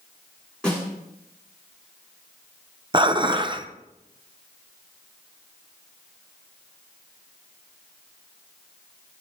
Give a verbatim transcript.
(no speech)